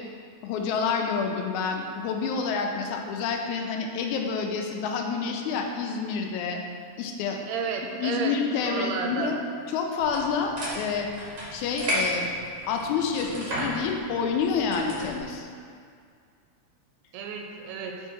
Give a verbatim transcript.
hocalar gördüm ben. Hobi olarak mesela özellikle hani Ege bölgesi daha güneşli ya, İzmir'de işte evet, İzmir evet, çevresinde çok fazla e, şey e, altmış yaş üstü deyip oynuyor yani tenis. Evet, evet.